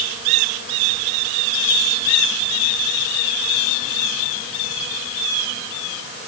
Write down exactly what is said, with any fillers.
(no speech)